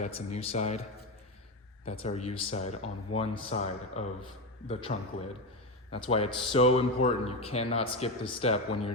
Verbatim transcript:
That's a new side. That's our used side on one side of the trunk lid. That's why it's so important. You cannot skip this step when you're